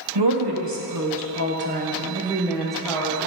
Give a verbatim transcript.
Nor could it be supposed all time, every man's power